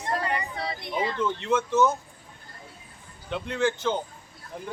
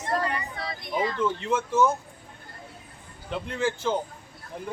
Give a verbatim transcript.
ಹೌದು, ಇವತ್ತು W H O